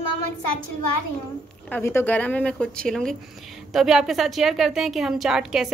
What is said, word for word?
मामा के साथ छिलवा रही हूँ। अभी तो गर्म है, मैं खुद छीलूंगी। तो अभी आपके साथ शेयर करते हैं कि हम चाट कैसे